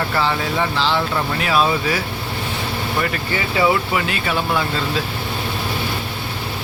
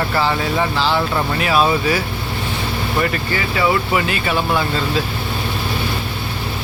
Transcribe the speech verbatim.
காலையில் நாலரை மணி ஆகுது. போயிட்டு கேட்டு அவுட் பண்ணி கிளம்பலாம் அங்கேருந்து.